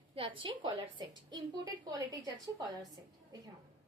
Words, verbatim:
যাচ্ছে কলার set, imported quality যাচ্ছে কলার set. দেখে নাও।